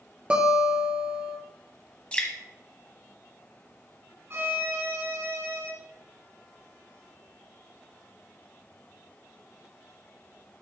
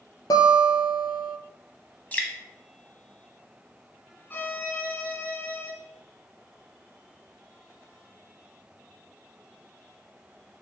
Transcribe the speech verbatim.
(no speech)